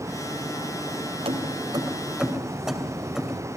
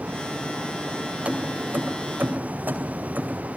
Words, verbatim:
(no speech)